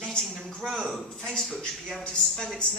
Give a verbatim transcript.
letting them grow. Facebook should be able to spell its